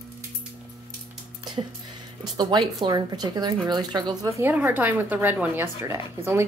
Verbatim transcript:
It's the white floor in particular he really struggles with. He had a hard time with the red one yesterday. He's only